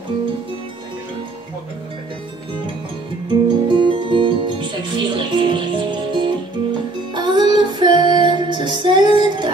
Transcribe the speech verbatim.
All of my friends are selling